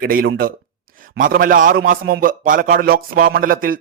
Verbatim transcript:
ഇടയിലുണ്ട്. മാത്രമല്ല ആറുമാസം മുമ്പ് പാലക്കാട് ലോക്സഭാ മണ്ഡലത്തിൽ